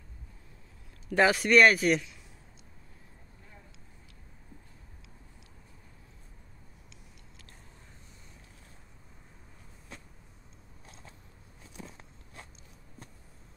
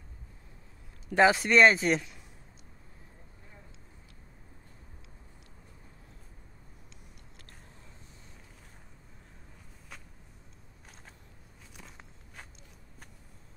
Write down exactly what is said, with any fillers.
До связи.